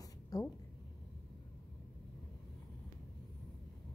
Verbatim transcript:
Oh.